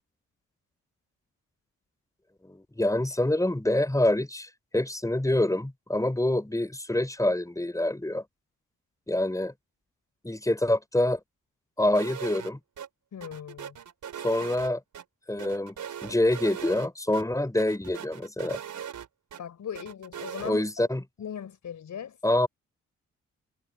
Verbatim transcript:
Yani sanırım B hariç hepsini diyorum ama bu bir süreç halinde ilerliyor. Yani ilk etapta A'yı diyorum. Hmm. Sonra e, C geliyor. Sonra D geliyor mesela. Bak bu ilginç. O zaman O yüzden ne yanıt vereceğiz? A